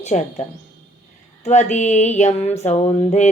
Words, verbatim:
చేద్దాం. త్వదీయం సౌందర్యం